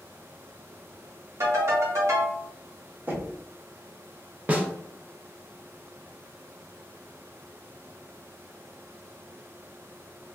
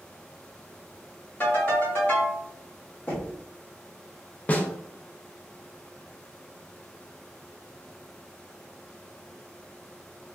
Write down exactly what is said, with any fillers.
(no speech)